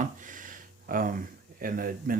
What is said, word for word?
Um, and the